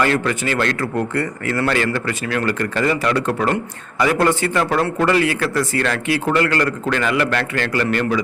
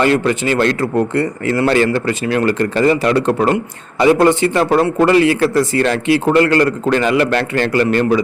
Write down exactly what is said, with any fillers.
வாயு பிரச்சனை, வயிற்றுப்போக்கு இந்த மாதிரி எந்த பிரச்சனையுமே உங்களுக்கு இருக்காது, தடுக்கப்படும். அதே போல் சீத்தாப்பழம் குடல் இயக்கத்தை சீராக்கி குடல்கள் இருக்கக்கூடிய நல்ல பாக்டீரியாக்களை மேம்படுத்தும்.